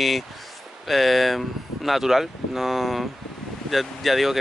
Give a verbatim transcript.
eh, natural. No, ya, ya digo que